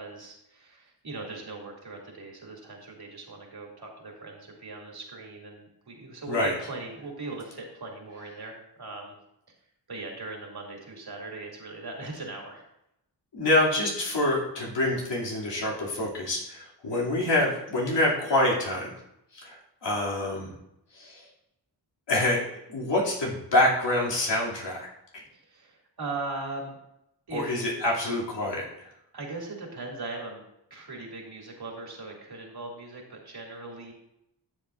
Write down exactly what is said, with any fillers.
because, you know, there's no work throughout the day, so there's times where they just wanna go talk to their friends or be on the screen, and we so we'll get Right. plenty we'll be able to fit plenty more in there, um, but yeah, during the Monday through Saturday, it's really that it's an hour. Now, just for to bring things into sharper focus, when we have when you have quiet time, um, what's the background soundtrack? Um, Or is it if absolute quiet? I guess it depends, I am a pretty big music lover, so it could involve music, but generally